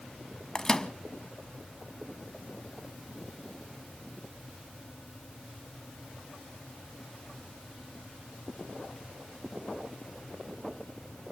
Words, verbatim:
(no speech)